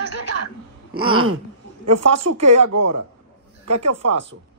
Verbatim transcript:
Hum, eu faço o que agora? O que é que eu faço?